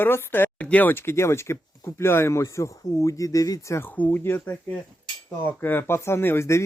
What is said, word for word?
росте. Дівчатки, дівчатки, купляємо ось худі. Дивіться, худі таке. Так, пацани, ось дивіться.